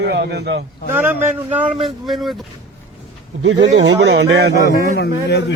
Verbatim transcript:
ਆ ਦਿੰਦਾ ਨਾ ਨਾ ਮੈਨੂੰ ਨਾਲ ਮੈਨੂੰ ਮੈਨੂੰ ਦੂਜੇ ਤੋਂ ਹੁਣ ਬਣਾਉਣ ਡਿਆ